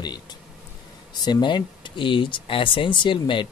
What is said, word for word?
Cement is essential metal